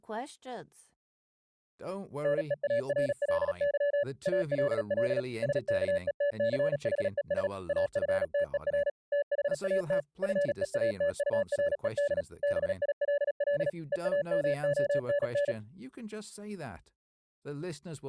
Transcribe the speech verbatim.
questions. Don't worry, you'll be fine. The two of you are really entertaining, and you and Chicken know a lot about gardening. And so you'll have plenty to say in response to the questions that come in. And if you don't know the answer to a question, you can just say that. The listeners will